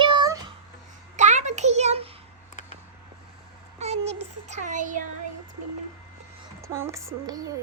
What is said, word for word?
Gel bakayım. Anne bizi Tahir öğretmenim. Tamam kızım, geliyorum.